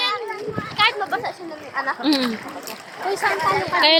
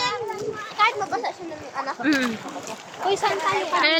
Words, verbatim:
Kahit mabasa siya ng anak. Mm. Uy, saan tayo? Kaya